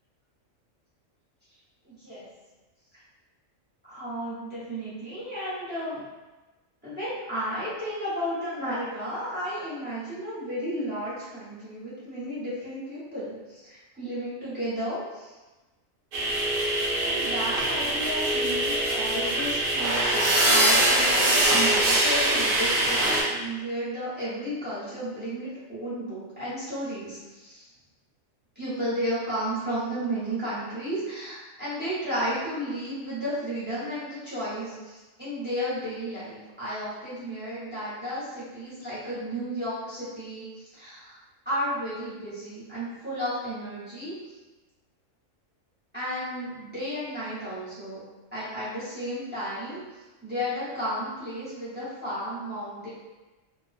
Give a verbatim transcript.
Yes, uh, definitely. And um, when I think about America, I imagine a very large country with many different people living together. And that idea really always feels so America creates a where the every culture bring its own book and stories. People there come from the many countries and they try to live with the freedom and the choice in their daily life. I often hear that the cities like a New York City are very busy and full of energy and day and night also. And at the same time, they are the calm place with the farm mountain